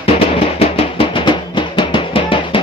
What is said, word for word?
(no speech)